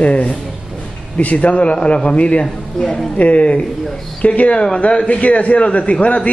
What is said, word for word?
eh, visitando a la, a la familia. Eh, ¿qué quiere mandar? ¿Qué quiere decir a los de Tijuana?